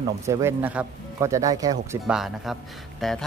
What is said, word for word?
ขนมเซเว่นนะครับก็จะได้แค่หกสิบบาทนะครับแต่ถ้า